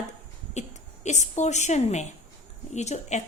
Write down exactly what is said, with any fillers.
इस पोर्शन में ये जो